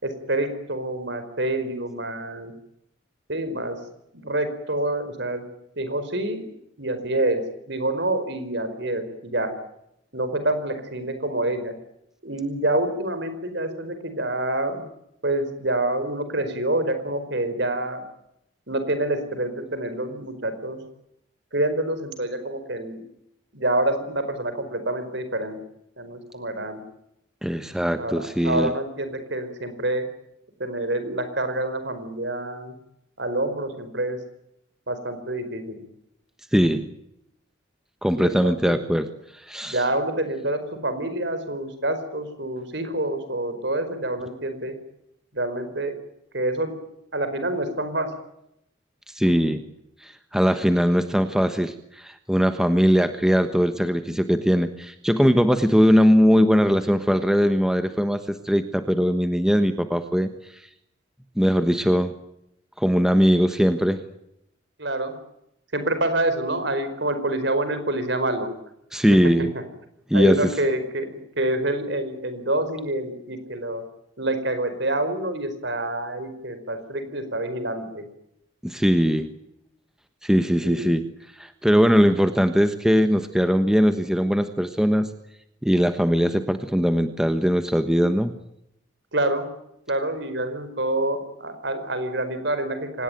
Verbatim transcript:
estricto, más serio, más, sí, más recto, o sea, dijo sí y así es, dijo no y así es, y ya, no fue tan flexible como ella. Y ya últimamente, ya después de que ya, pues ya uno creció, ya como que ya no tiene el estrés de tener los muchachos criándolos, entonces ya como que ya ahora es una persona completamente diferente, ya no es como era antes. Exacto, Ahora, ahora uno sí. entiende que siempre tener el- la carga de una familia al hombro siempre es bastante difícil. Sí, completamente de acuerdo. Ya uno teniendo su familia, sus gastos, sus hijos o todo eso, ya uno entiende realmente que eso a la final no es tan fácil. Sí, a la final no es tan fácil una familia criar todo el sacrificio que tiene. Yo con mi papá sí tuve una muy buena relación, fue al revés, mi madre fue más estricta, pero en mi niñez mi papá fue, mejor dicho, como un amigo siempre. Claro, siempre pasa eso, ¿no? Hay como el policía bueno y el policía malo. Sí, y Hay así uno es. que, que, que es el, el, el dos y el y que lo, lo alcahuetea a uno y está, y que está estricto y está vigilante. Sí, sí, sí, sí, sí. Pero bueno, lo importante es que nos crearon bien, nos hicieron buenas personas y la familia hace parte fundamental de nuestras vidas, ¿no? Claro, claro, y gracias a todo, a- al al granito de arena que cada